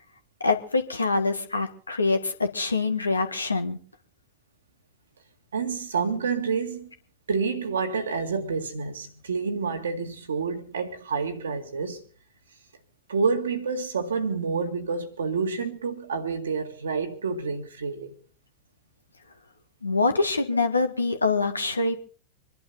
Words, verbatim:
Every careless act creates a chain reaction. And some countries treat water as a business. Clean water is sold at high prices. Poor people suffer more because pollution took away their right to drink freely. Water should never be a luxury